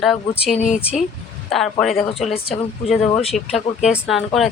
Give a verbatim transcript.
গুছিয়ে নিয়েছি। তারপরে দেখো চলে এসেছি এখন পুজো দেবো, শিব ঠাকুরকে স্নান করে